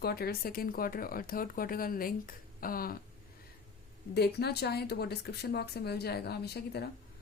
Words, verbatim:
Quarter, second quarter और third quarter का link देखना चाहें तो वो डिस्क्रिप्शन बॉक्स में मिल जाएगा हमेशा की तरह।